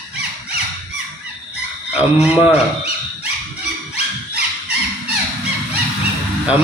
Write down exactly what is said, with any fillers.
అమ్మ